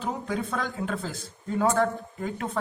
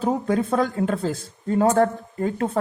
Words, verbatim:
through peripheral interface. We know that eight to five